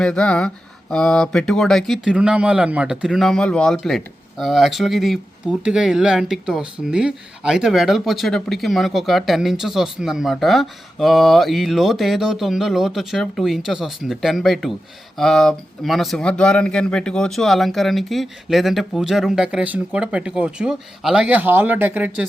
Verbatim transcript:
మీద పెట్టుకోవడానికి తిరునామాలు అనమాట. తిరునామాలు వాల్ ప్లేట్. యాక్చువల్గా ఇది పూర్తిగా ఎల్లో యాంటిక్తో వస్తుంది. అయితే వెడల్పు వచ్చేటప్పటికి మనకు ఒక టెన్ ఇంచెస్ వస్తుంది అనమాట. ఈ లోత్ ఏదవుతుందో లోత్ వచ్చేటప్పుడు టూ ఇంచెస్ వస్తుంది. టెన్ బై టూ మన సింహద్వారానికి అని పెట్టుకోవచ్చు, అలంకరణకి, లేదంటే పూజా రూమ్ డెకరేషన్ కూడా పెట్టుకోవచ్చు. అలాగే హాల్లో డెకరేట్ చేసి